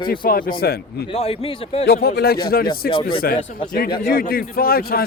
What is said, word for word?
fifty-five percent. No, me as a person. Your population's only six percent. You you do five times.